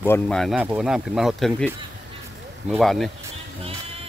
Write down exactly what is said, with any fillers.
บอลหมายหน้าเพราะว่าน้ำขึ้นมาหดเทิงพี่เมื่อวานนี้